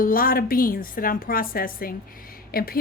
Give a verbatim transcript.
a lot of beans that I'm processing, and people